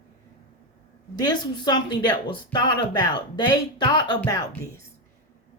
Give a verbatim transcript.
This was something that was thought about. They thought about this.